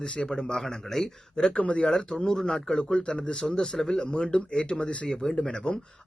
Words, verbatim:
செய்யப்படும் வாகனங்களை இறக்குமதியாளர் தொன்னூறு நாட்களுக்குள் தனது சொந்த செலவில் மீண்டும் ஏற்றுமதி செய்ய வேண்டும் எனவும்